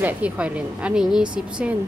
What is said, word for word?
และที่คอยเล่นอันนี้ยี่สิบเซน